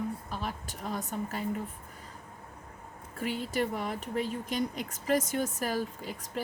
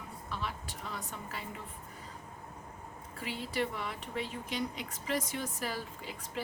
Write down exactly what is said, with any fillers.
art, uh, some kind of creative art where you can express yourself, express